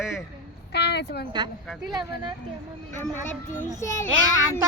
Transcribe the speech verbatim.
काय म्हणता तिला म्हणा